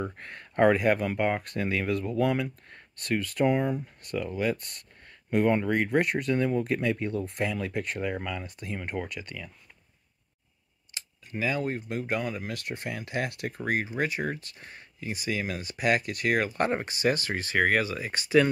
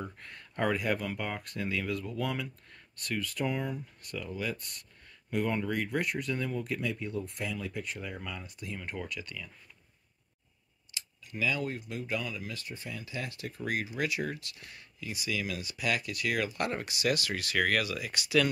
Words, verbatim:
I already have unboxed in The Invisible Woman, Sue Storm. So let's move on to Reed Richards, and then we'll get maybe a little family picture there minus the Human Torch at the end. Now we've moved on to Mister Fantastic Reed Richards. You can see him in his package here. A lot of accessories here. He has an extended